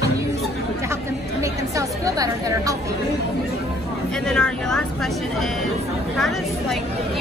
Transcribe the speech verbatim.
use to help them to make themselves feel better that are healthy. And then our your last question is, how does like